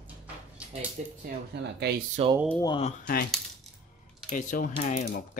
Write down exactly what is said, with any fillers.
Đây tiếp theo sẽ là cây số hai. Cây số hai là một cây